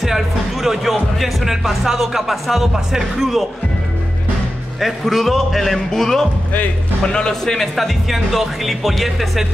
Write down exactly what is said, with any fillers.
Sea el futuro, yo pienso en el pasado que ha pasado para ser crudo. ¿Es crudo el embudo? Ey, pues no lo sé, me está diciendo gilipolleces.